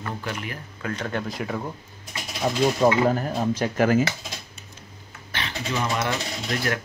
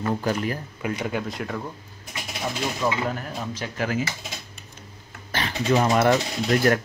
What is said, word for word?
Move कर लिया filter capacitor को। अब जो प्रॉब्लम है हम चेक करेंगे, जो हमारा ब्रिज